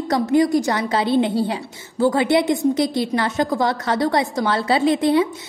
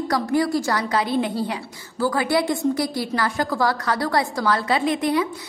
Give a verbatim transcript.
कंपनियों की जानकारी नहीं है। वो घटिया किस्म के कीटनाशक व खादों का इस्तेमाल कर लेते हैं